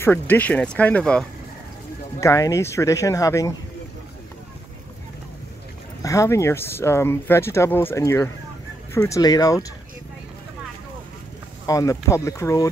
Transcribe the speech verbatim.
tradition. It's kind of a Guyanese tradition, having having your um, vegetables and your fruits laid out on the public road.